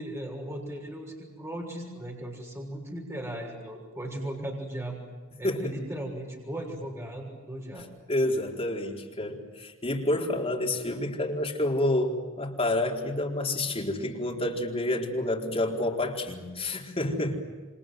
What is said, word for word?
é um roteiro escrito por um autista, né? Que autistas são muito literais. Então, tipo, o advogado do diabo é literalmente o advogado do diabo. Exatamente, cara. E por falar desse filme, cara, eu acho que eu vou parar aqui e dar uma assistida. Fiquei com vontade de ver Advogado do Diabo com o Al Pacino.